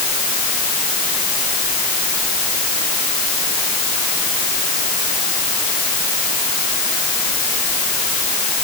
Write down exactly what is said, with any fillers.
(no speech)